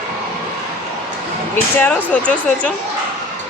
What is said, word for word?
વિચારો, સોચો સોચો.